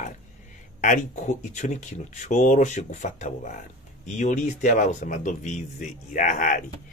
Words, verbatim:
ariko ico ni ikintu coroshe gufata abo bantu. Iyo liste y'abarose amadovize irahari.